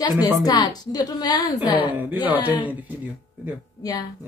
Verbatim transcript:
just the start. Ndio tumeanza. Yeah, these yeah. are ten minute video. Video. Yeah. yeah.